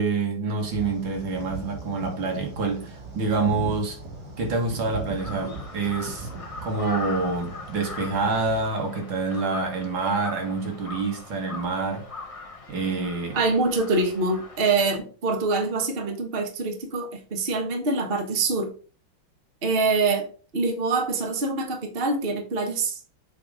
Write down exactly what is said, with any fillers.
Eh, no, sí, me interesaría más la, como la playa. ¿Y cuál, digamos, qué te ha gustado de la playa? O sea, ¿es como despejada o qué tal la, el mar? ¿Hay mucho turista en el mar? Eh, Hay mucho turismo. Eh, Portugal es básicamente un país turístico, especialmente en la parte sur. Eh, Lisboa, a pesar de ser una capital, tiene playas